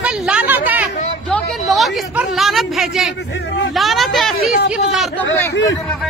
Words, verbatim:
लानत है जो कि लोग इस पर लानत भेजें, लानत है ऐसी इसकी वजारतों पे।